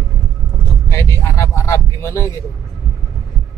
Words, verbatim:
untuk kayak di Arab-Arab gimana gitu.